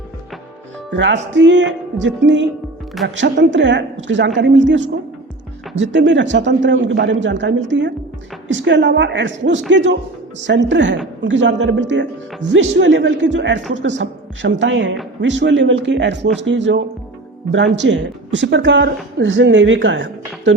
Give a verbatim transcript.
राष्ट्रीय जितनी रक्षा तंत्र है उसकी जानकारी मिलती है उसको, जितने भी रक्षा तंत्र हैं उनके बारे में जानकारी मिलती है। इसके अलावा एयरफोर्स के जो सेंटर है उनकी जानकारी मिलती है। विश्व लेवल की जो एयरफोर्स की क्षमताएं हैं, विश्व लेवल की एयरफोर्स की जो ब्रांचें हैं, उसी प्रकार जैसे नेवी का है तो